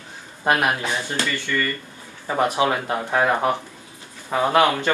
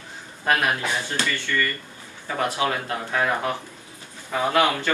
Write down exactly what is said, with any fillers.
当然你还是必须要把超人打开了哈。好，那我们就